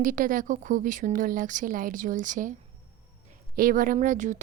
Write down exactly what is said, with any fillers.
মন্দিরটা দেখো খুবই সুন্দর লাগছে, লাইট জ্বলছে। এবার আমরা জুতো